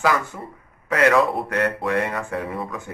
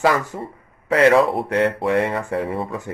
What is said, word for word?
Samsung, pero ustedes pueden hacer el mismo procedimiento